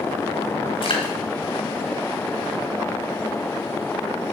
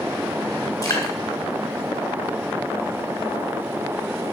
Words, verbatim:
(no speech)